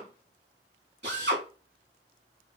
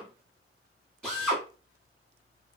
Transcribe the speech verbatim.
(no speech)